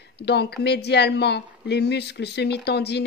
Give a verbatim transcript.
Donc, médialement, les muscles semi-tendineux